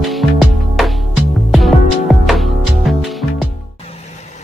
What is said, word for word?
(no speech)